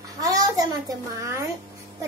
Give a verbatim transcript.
Halo teman-teman,